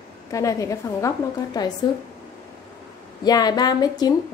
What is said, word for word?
Cái này thì cái phần góc nó có trầy xước, dài ba mét chín,